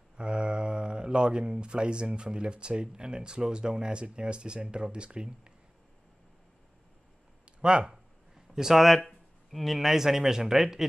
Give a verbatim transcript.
Uh, login flies in from the left side and then slows down as it nears the center of the screen. Wow, you saw that nice animation, right? It